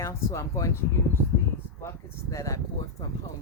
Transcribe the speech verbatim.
Now, so I'm going to use these buckets that I bought from Home